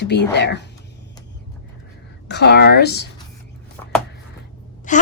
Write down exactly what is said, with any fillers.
to be there. Cars.